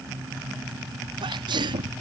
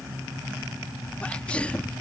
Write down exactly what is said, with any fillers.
(no speech)